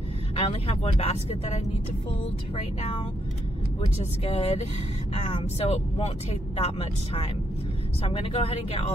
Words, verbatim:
I only have one basket that I need to fold right now, which is good. Um, so it won't take that much time. So I'm going to go ahead and get all